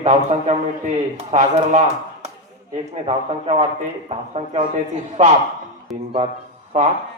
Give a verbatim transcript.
धावसंख्या मिळते सागरला, एकने धावसंख्या वाढते, धावसंख्या होते ती सात, तीन बाद सात.